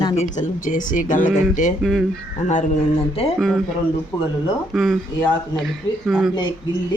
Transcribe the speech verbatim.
గింజలు చేసి గల్లగట్టే అమారం ఏంటంటే ఒక రెండు ఉప్పు గల్లులో ఈ ఆకు నలిపి అట్లే గిల్లి